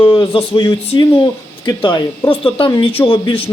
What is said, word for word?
за свою ціну в Китаї. Просто там нічого більш